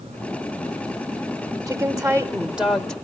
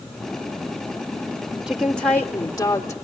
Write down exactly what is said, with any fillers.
Chicken tight and dog tight.